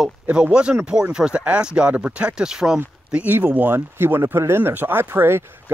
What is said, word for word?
if it wasn't important for us to ask God to protect us from the evil one, he wouldn't have put it in there. So I pray, God,